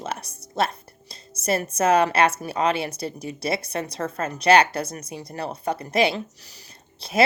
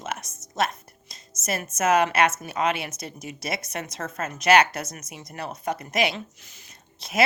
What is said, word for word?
left. left. Since um, Asking the Audience didn't do dick, since her friend Jack doesn't seem to know a fucking thing,